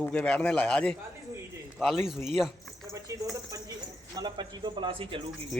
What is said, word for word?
ਕੇ ਬੈਠਣੇ ਲਾਇਆ ਜੇ ਕੱਲ ਹੀ ਸੂਈ ਜੇ ਕੱਲ ਹੀ ਸੂਈ ਆ ਤੇ ਬੱਚੀ ਦੁੱਧ ਪੰਜੀ ਮਤਲਬ ਪੱਚੀ ਤੋਂ ਪਲੱਸ ਹੀ ਚੱਲੂਗੀ।